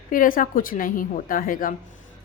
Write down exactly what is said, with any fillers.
फिर ऐसा कुछ नहीं होता हैगा।